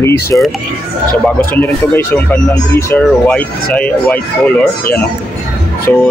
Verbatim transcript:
greaser. So bago gusto nyo rin to guys, yung kanilang greaser white, white color. Ayan o. So